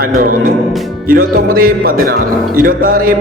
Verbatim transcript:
അന്നോന്നു ഇരുപത്തൊമ്പത് പതിനാറ് ഇരുപത്തി ആറ്